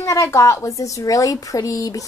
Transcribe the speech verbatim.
that I got was this really pretty